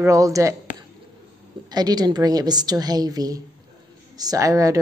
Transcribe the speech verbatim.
rolled it. I didn't bring it, it was too heavy, so I rather